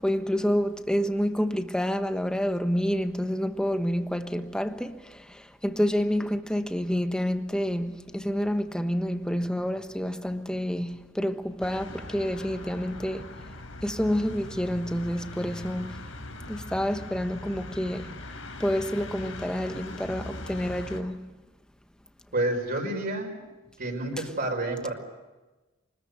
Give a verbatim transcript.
o incluso es muy complicada a la hora de dormir, entonces no puedo dormir en cualquier parte. Entonces ya ahí me di cuenta de que definitivamente ese no era mi camino y por eso ahora estoy bastante preocupada porque definitivamente esto no es lo que quiero. Entonces por eso estaba esperando como que podérselo comentar a alguien para obtener ayuda. Pues yo diría que nunca es tarde, ¿eh? para